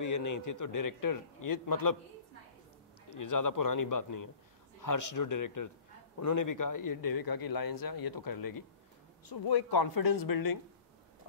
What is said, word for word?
ये नहीं थी तो डायरेक्टर, ये मतलब ये ज़्यादा पुरानी बात नहीं है, हर्ष जो डायरेक्टर उन्होंने भी कहा, ये देविका की लाइन्स हैं ये तो कर लेगी। सो so, वो एक कॉन्फिडेंस बिल्डिंग